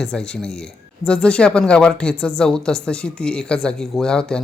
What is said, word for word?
ठेचायची नाही आहे. जसजशी आपण गवार ठेचत जाऊ तसतशी ती एका जागी गोळा होते.